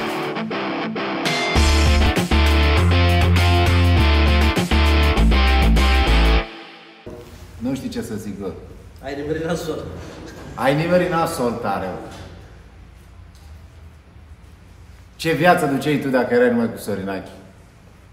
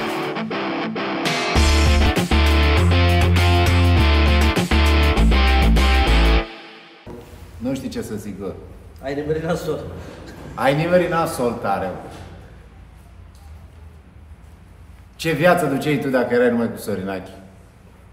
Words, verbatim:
Nu știi ce să zic, bă. Ai nimerit nasol. Ai nimerit nasol tare, bă. Ce viață duceai tu dacă erai numai cu Sorinache?